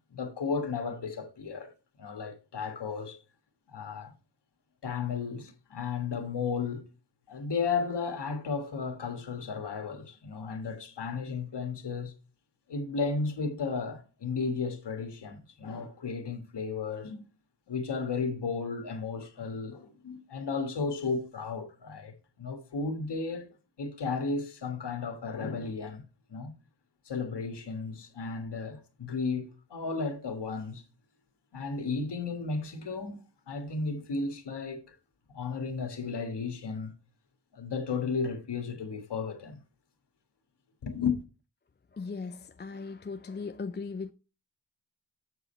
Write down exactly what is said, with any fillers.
The core never disappeared. You know, like tacos, uh, Tamils, and the mole. uh, They are the act of uh, cultural survivals. You know, and that Spanish influences it blends with the indigenous traditions. You know, creating flavors which are very bold, emotional, and also so proud. Right? You know, food there it carries some kind of a rebellion. You know, celebrations and uh, grief all at the once. And eating in Mexico, I think it feels like honoring a civilization that totally refused to be forgotten. Yes, I totally agree with